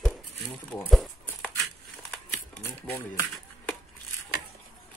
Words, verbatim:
Muito bom. Muito bom mesmo.